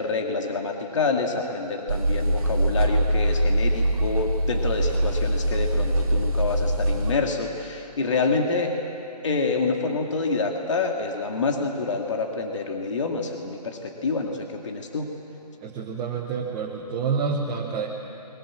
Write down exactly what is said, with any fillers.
reglas gramaticales, aprender también vocabulario que es genérico dentro de situaciones que de pronto tú nunca vas a estar inmerso. Y realmente eh, una forma autodidacta es la más natural para aprender un idioma, según mi perspectiva. No sé qué opinas tú. Estoy totalmente de acuerdo. Todas las